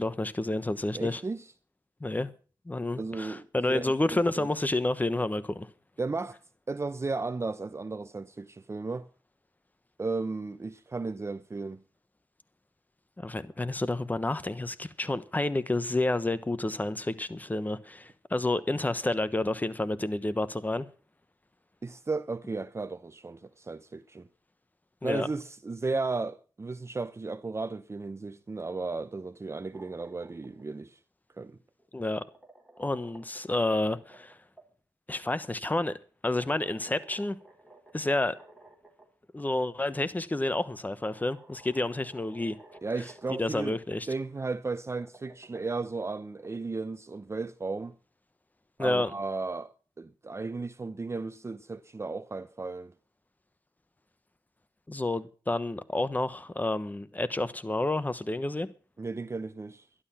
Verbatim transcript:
Noch nicht gesehen Echt tatsächlich. nicht? Nee. Dann, Also, wenn du ihn sehr so gut findest, dann empfehlenswert. muss ich ihn auf jeden Fall mal gucken. Der macht etwas sehr anders als andere Science-Fiction-Filme. Ähm, ich kann den sehr empfehlen. Ja, wenn, wenn ich so darüber nachdenke, es gibt schon einige sehr, sehr gute Science-Fiction-Filme. Also Interstellar gehört auf jeden Fall mit in die Debatte rein. Ist da, okay, ja klar, doch, ist schon Science-Fiction. Ich meine, es Ja, ist sehr wissenschaftlich akkurat in vielen Hinsichten, aber da sind natürlich einige Dinge dabei, die wir nicht können. ja. Und äh, ich weiß nicht, kann man, also ich meine, Inception ist ja so rein technisch gesehen auch ein Sci-Fi-Film. Es geht ja um Technologie, Ja, ich die glaube, das viele ermöglicht. denken halt bei Science Fiction eher so an Aliens und Weltraum, Ja, aber äh, eigentlich vom Ding her müsste Inception da auch reinfallen. so dann auch noch ähm, Edge of Tomorrow, hast du den gesehen? Ne, den kenne ich nicht.